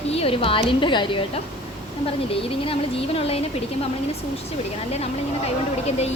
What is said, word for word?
ഈ ഒരു വാലിൻ്റെ കാര്യം കേട്ടോ, ഞാൻ പറഞ്ഞില്ലേ ഇതിങ്ങനെ നമ്മൾ ജീവനുള്ളതിനെ പിടിക്കുമ്പോൾ നമ്മളിങ്ങനെ സൂക്ഷിച്ച് പിടിക്കണം, അല്ലെ നമ്മളിങ്ങനെ കൈകൊണ്ട് പിടിക്കേണ്ട ഈ